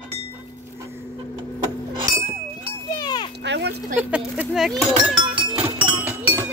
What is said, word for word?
I once played this. Isn't that cool?